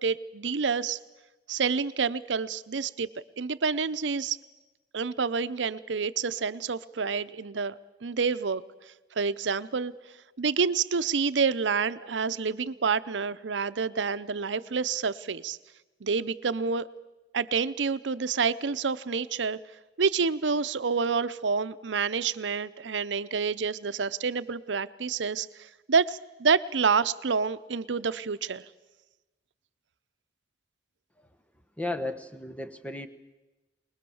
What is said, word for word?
de- dealers selling chemicals. This dep- independence is empowering and creates a sense of pride in the in their work. For example, begins to see their land as living partner rather than the lifeless surface. They become more attentive to the cycles of nature, which improves overall farm management and encourages the sustainable practices that that last long into the future. Yeah, that's that's very